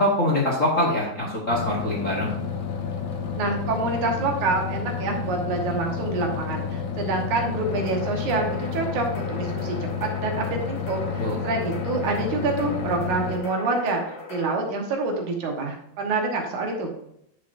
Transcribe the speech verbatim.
atau komunitas lokal ya yang suka snorkeling bareng? Nah, komunitas lokal enak ya buat belajar langsung di lapangan. Sedangkan grup media sosial itu cocok untuk diskusi cepat dan update info. Tuh. Selain itu, ada juga tuh program ilmuwan warga di laut yang seru untuk dicoba. Pernah dengar soal itu?